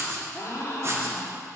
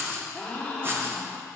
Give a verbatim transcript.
Ah!